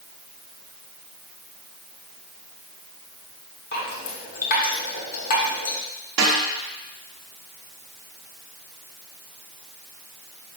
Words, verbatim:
(no speech)